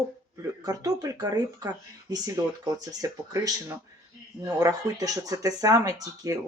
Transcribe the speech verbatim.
картопелька, рибка і сільодка. Оце все покришено. Ну, рахуйте, що це те саме, тільки